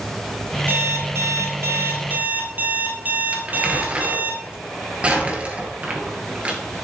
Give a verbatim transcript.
(no speech)